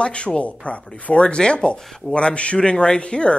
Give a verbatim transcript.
intellectual property. For example, what I'm shooting right here